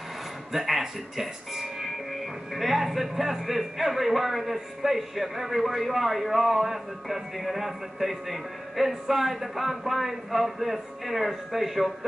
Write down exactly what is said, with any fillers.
The acid tests. The acid test is everywhere in this spaceship. Everywhere you are, you're all acid testing and acid tasting inside the confines of this interspatial